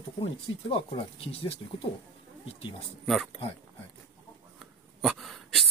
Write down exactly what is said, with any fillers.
ところについてはこれは禁止ですということを言っています。なるほど。はいはい。あ、